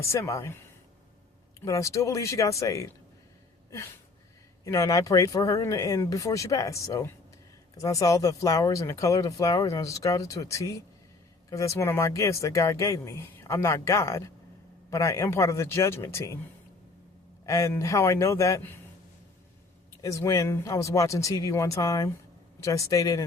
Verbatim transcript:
semi. But I still believe she got saved. You know, and I prayed for her and, and before she passed. So, because I saw the flowers and the color of the flowers, and I described it to a T. Because that's one of my gifts that God gave me. I'm not God, but I am part of the judgment team. And how I know that is when I was watching T V one time, which I stated in